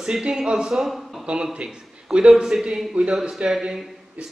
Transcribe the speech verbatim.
Sitting also common things. Without sitting, without standing,